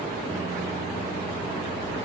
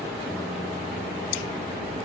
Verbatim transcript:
(no speech)